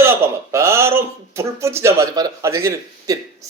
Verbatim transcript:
Wala pa, parang pulput siya, mas parang, at sige,